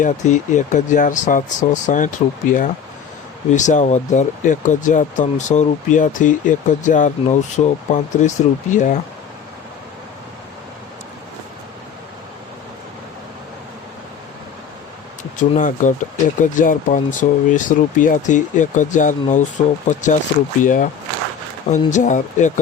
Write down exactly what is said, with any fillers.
થી એક હજાર સાતસો સાઠ રૂપિયા, વિસાવદર એક હજાર ત્રણસો રૂપિયાથી એક હજાર નવસો પાંત્રીસ રૂપિયા, જુનાગઢ એક હજાર પાંચસો વીસ રૂપિયાથી એક હજાર નવસો પચાસ રૂપિયા, અંજાર એક